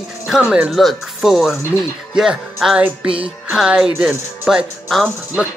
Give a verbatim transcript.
Come and look for me. Yeah, I be hiding, but I'm looking.